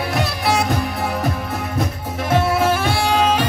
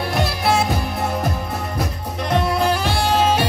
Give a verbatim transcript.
(no speech)